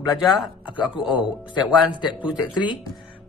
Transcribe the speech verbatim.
belajar, aku aku oh step one, step two, step three.